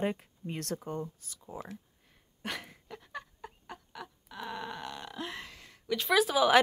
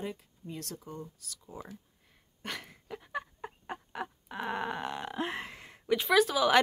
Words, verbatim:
musical score. uh, which, first of all, I